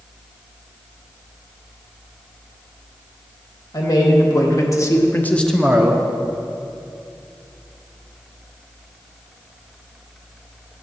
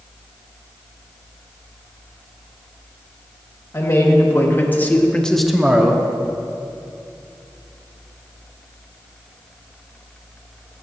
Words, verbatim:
I made an appointment to see the princess tomorrow.